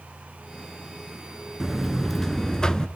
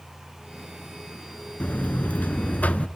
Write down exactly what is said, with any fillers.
(no speech)